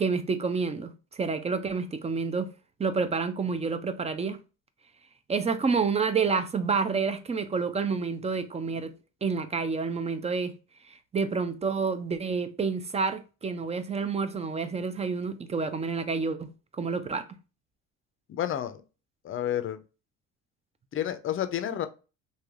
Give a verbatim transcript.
¿Qué me estoy comiendo? ¿Será que lo que me estoy comiendo lo preparan como yo lo prepararía? Esa es como una de las barreras que me coloca al momento de comer en la calle, o al momento de de pronto de pensar que no voy a hacer almuerzo, no voy a hacer desayuno y que voy a comer en la calle. Yo, ¿cómo lo preparo? Bueno, a ver, tiene, o sea, tienes razón.